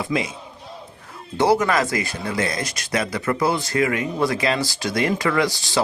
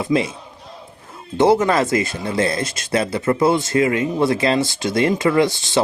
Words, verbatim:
of May. The organization alleged that the proposed hearing was against the interests of